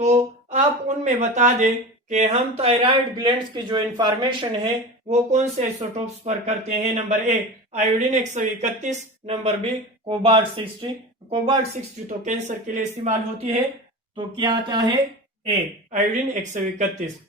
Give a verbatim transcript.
तो आप उनमें बता दें कि हम थायराइड ग्लैंड्स की जो इंफॉर्मेशन है वो कौन से आइसोटोप्स पर करते हैं। नंबर ए आयोडीन एक सौ इकतीस, नंबर बी कोबाल्ट साठ। कोबाल्ट साठ तो कैंसर के लिए इस्तेमाल होती है, तो क्या आता है ए आयोडीन एक सौ इकतीस।